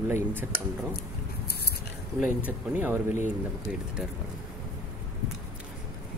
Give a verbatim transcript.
உள்ள இன்சர்ட் பண்றோம். உள்ள இன்சர்ட் பண்ணி அவர் வெளியே இந்த பக்கம் எடுத்துட்டார் பாருங்க.